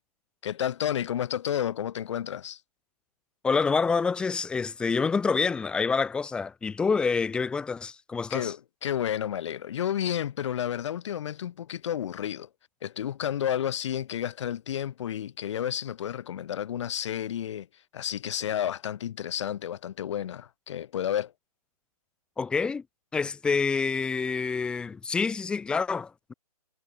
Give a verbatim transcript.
¿Qué tal, Tony? ¿Cómo está todo? ¿Cómo te encuentras? Hola, Nomar, buenas noches. Este, yo me encuentro bien, ahí va la cosa. ¿Y tú, eh, qué me cuentas? ¿Cómo Qué, estás? qué bueno, me alegro. Yo bien, pero la verdad últimamente un poquito aburrido. Estoy buscando algo así en que gastar el tiempo y quería ver si me puedes recomendar alguna serie así que sea bastante interesante, bastante buena, que pueda ver. Ok, este, sí, sí, sí, claro.